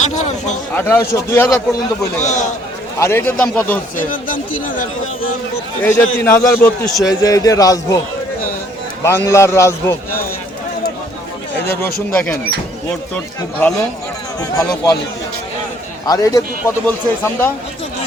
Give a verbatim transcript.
আঠারোশো দুই হাজার পর্যন্ত বলে গেল। আর এইটার দাম কত হচ্ছে? এই যে তিন হাজার বত্রিশশো। এই যে এই যে রাজভোগ, বাংলার রাজভোগ। এই যে রসুন দেখেন, গোট টোট খুব ভালো, খুব ভালো কোয়ালিটি। আর এইটা কত বলছে এই সামটা?